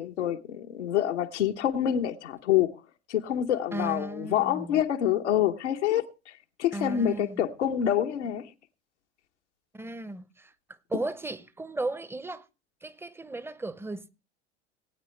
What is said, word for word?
rồi dựa vào trí thông minh để trả thù, chứ không dựa vào võ viết các thứ. Ừ, hay phết. Thích xem mấy cái Ừm. kiểu cung đấu như thế. Ừm. Ủa chị, cung đấu ý ý là cái cái phim đấy là kiểu thời